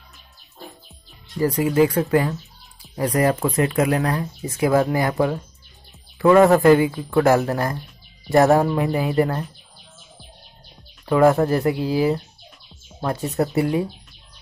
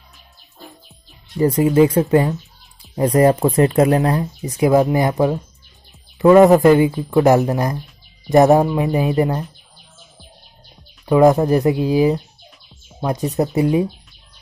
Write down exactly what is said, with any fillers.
जैसे कि देख सकते हैं ऐसे आपको सेट कर लेना है। इसके बाद में यहाँ पर थोड़ा सा फेविक्विक को डाल देना है, ज़्यादा नहीं देना है, थोड़ा सा, जैसे कि ये माचिस का तिल्ली